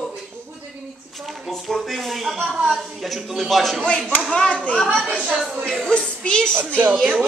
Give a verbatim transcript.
Буде він і цікавий. По спортивній. Я чого-то не бачив. Ой, багатий. Багатий, щасливий. Успішний є.